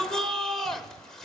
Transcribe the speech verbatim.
more!